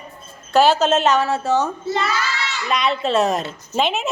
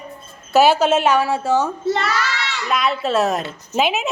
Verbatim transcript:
કયો કલર લાવવાનો હતો? લાલ કલર. નહીં નહીં